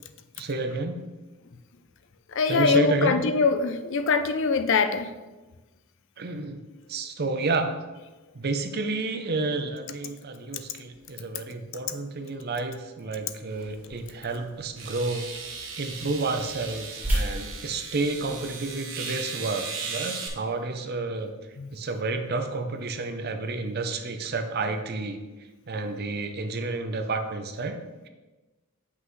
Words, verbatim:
Say again. Uh, Can yeah, you say it you again? continue. You continue with that. So yeah, basically, uh, learning a new skill is a very important thing in life. Like uh, it helps us grow, improve ourselves, and stay competitive in today's world. Yes, nowadays uh, it's a very tough competition in every industry except I T and the engineering departments, right?